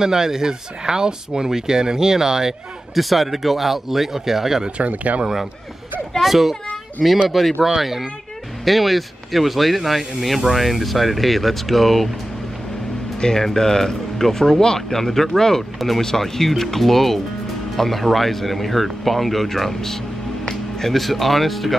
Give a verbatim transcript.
the night at his house one weekend, and he and I decided to go out late. Okay, I gotta turn the camera around. So me and my buddy Brian, anyways, it was late at night, and me and Brian decided, hey, let's go and uh, go for a walk down the dirt road. And then we saw a huge glow on the horizon, and we heard bongo drums. And this is honest to God.